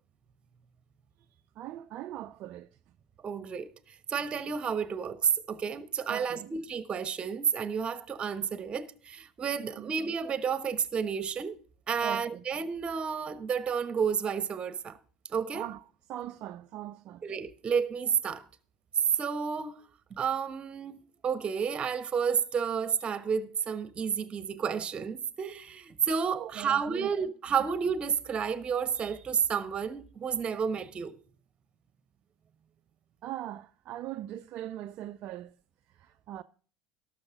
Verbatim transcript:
I'm I'm up for it. Oh, great. So I'll tell you how it works. Okay. So I'll ask Okay. you three questions and you have to answer it with maybe a bit of explanation. And Okay. then uh, the turn goes vice versa. Okay. Ah, sounds fun. Sounds fun. Great. Let me start. So, um, okay, I'll first uh, start with some easy peasy questions. So, how will how would you describe yourself to someone who's never met you? Ah, I would describe myself as